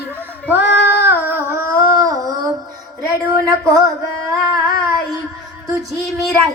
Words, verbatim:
हो रडू नको ग आई तुझी मी राही